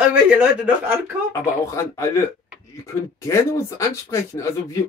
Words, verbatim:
irgendwelche Leute noch ankommen. Aber auch an alle, ihr könnt gerne uns ansprechen. Also wir